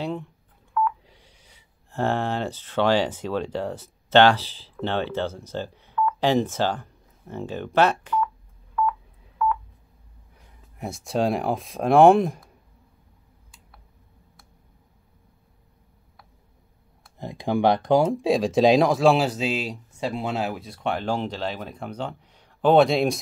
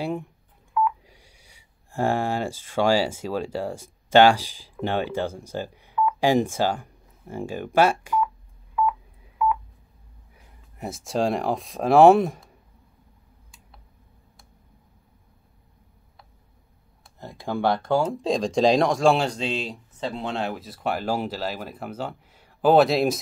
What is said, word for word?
Uh, let's try it and see what it does. Dash, no it doesn't. So enter and go back. Let's turn it off and on. Let it come back on. Bit of a delay, not as long as the seven one zero, which is quite a long delay when it comes on. Oh, I didn't even see